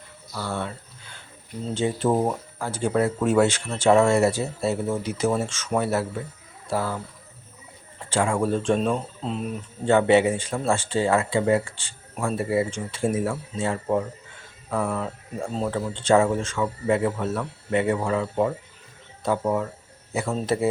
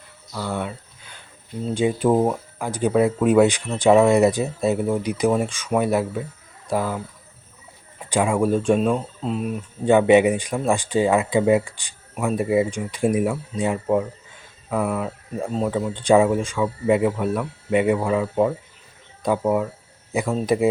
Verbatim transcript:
আর যেহেতু আজকে প্রায় কুড়ি বাইশখানা চারা হয়ে গেছে, তাই এগুলো দিতে অনেক সময় লাগবে। তা চারাগুলোর জন্য যা ব্যাগ এনেছিলাম, লাস্টে আরেকটা ব্যাগ ওখান থেকে একজন থেকে নিলাম। নেওয়ার পর মোটামুটি চারাগুলো সব ব্যাগে ভরলাম। ব্যাগে ভরার পর তারপর এখন থেকে